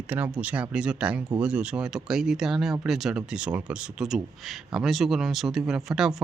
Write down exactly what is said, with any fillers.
રીતના પૂછે આપણી જો ટાઈમ ખૂબ જ ઓછો હોય તો કઈ રીતે આને આપણે ઝડપથી સોલ્વ કરશું? તો જુઓ આપણે શું કરવાનું, સૌથી પહેલાં ફટાફટ